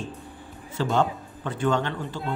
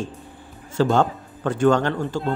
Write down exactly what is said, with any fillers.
Sebab perjuangan untuk